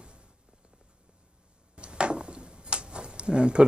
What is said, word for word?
And put